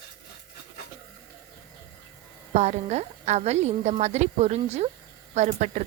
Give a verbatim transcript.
பாருங்க, அவல் இந்த மாதிரி பொரிஞ்சு வறுபட்டிருக்கு.